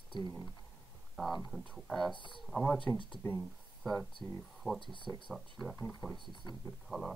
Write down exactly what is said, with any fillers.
sixteen, and Control S. I want to change it to being thirty, forty-six actually. I think forty-six is a good color.